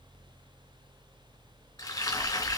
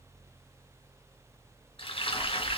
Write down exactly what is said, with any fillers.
(no speech)